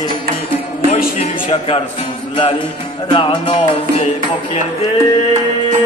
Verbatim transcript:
Boş ver uşaklar sözleri, Ra'no zeybo keldi.